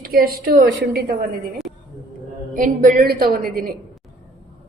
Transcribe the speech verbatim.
ಅಷ್ಟು ಶುಂಠಿ ತಗೊಂಡಿದ್ದೀನಿ, ಎಂಟು ಬೆಳ್ಳುಳ್ಳಿ ತಗೊಂಡಿದ್ದೀನಿ,